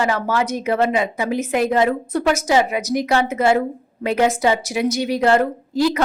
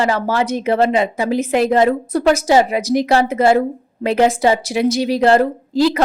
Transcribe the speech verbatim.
మాజీ గవర్నర్ తమిళిసై గారు, super star Rajinikanth గారు, మెగాస్టార్ చిరంజీవి గారు ఈ